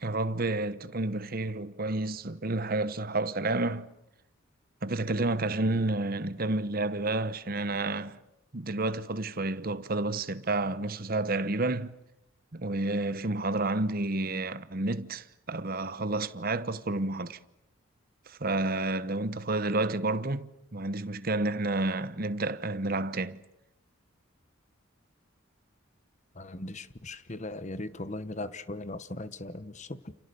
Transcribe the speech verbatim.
يا رب تكون بخير وكويس وكل حاجة بصحة وسلامة. حبيت أكلمك عشان نكمل لعب بقى، عشان أنا دلوقتي فاضي شوية، دوب فاضي بس بتاع نص ساعة تقريبا، وفي محاضرة عندي على النت. أبقى أخلص معاك وأدخل المحاضرة. فلو أنت فاضي دلوقتي برضو ما عنديش مشكلة إن إحنا نبدأ نلعب تاني. ما عنديش مشكلة، يا ريت والله نلعب شوية. أنا أصلا قاعد زهقان من الصبح.